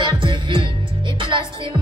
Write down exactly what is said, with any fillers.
Et place tes